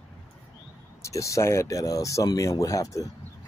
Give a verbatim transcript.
it's sad that uh, some men would have to